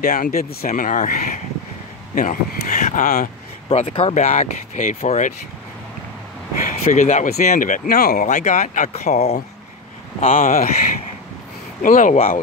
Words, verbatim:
Down, did the seminar, you know, uh, brought the car back, paid for it, figured that was the end of it. No, I got a call uh, a little while